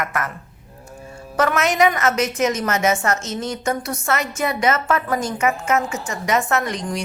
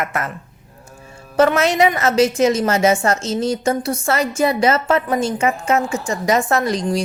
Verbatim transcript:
Permainan A B C lima dasar ini tentu saja dapat meningkatkan kecerdasan linguistik